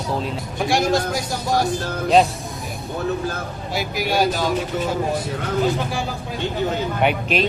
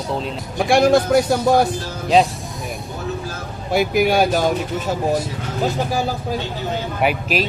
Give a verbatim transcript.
Tuloy na. Magkano last price ng boss? Yes. five K nga daw, negotiable. Mas magkano last price? five K?